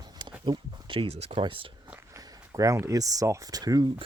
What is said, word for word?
Oh, Jesus Christ. Ground is soft. Who